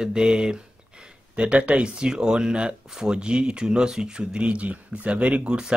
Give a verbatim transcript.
the the data is still on uh, four G, it will not switch to three G. It's a very good